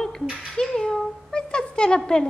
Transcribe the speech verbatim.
Look, Filho, mas tá se pele.